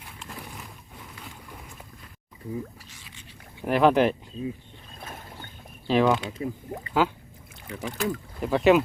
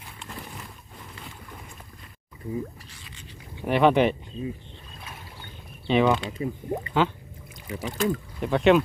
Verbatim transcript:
ถืออะไรพ่อเตยไงวะปลาเข้มฮะเดี๋ยวปลาเข้มเดี๋ยวปลาเข้ม